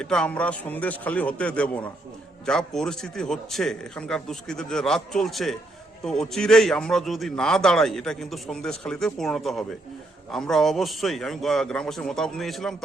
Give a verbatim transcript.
এটা আমরা সন্দেশখালি হতে দেব না। যা পরিস্থিতি হচ্ছে, এখানকার দুষ্কৃতীদের যে রাত চলছে, তো অচিরেই আমরা যদি না দাঁড়াই এটা কিন্তু সন্দেশখালিতে পরিণত হবে। আমরা অবশ্যই, আমি গ্রামবাসীর মতামত নিয়েছিলাম।